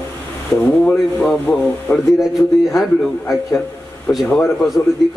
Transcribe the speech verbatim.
હું વળી અડધી રાત સુધી સાંભળ્યું આખ્યાન, પછી સવારે પાછો દીકરો